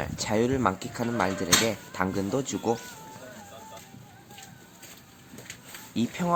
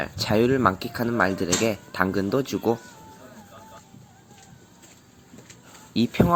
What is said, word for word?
자유를 만끽하는 말들에게 당근도 주고 이 평화